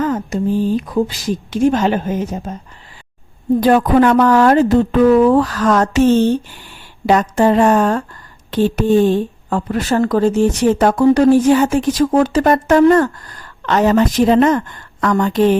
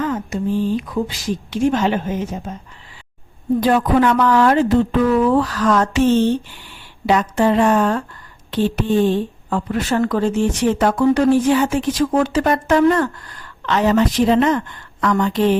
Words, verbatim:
তুমি খুব শিগগিরই ভালো হয়ে যাবা। যখন আমার দুটো হাতই ডাক্তাররা কেটে অপারেশন করে দিয়েছে, তখন তো নিজে হাতে কিছু করতে পারতাম না। আয় আমার শিরা না, আমাকে